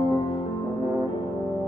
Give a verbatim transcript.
(no speech)